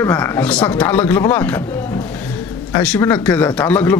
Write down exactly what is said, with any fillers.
خصك تعلق البلاكه. اش منك كذا تعلق